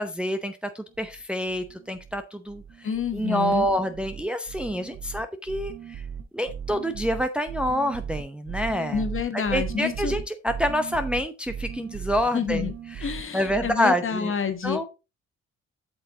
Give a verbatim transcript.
fazer, tem que estar tudo perfeito, tem que estar tudo em Uhum. ordem. E assim, a gente sabe que nem todo dia vai estar em ordem, né. É Vai ter verdade, dia que a isso gente até a nossa mente fica em desordem, não é É verdade? verdade. Então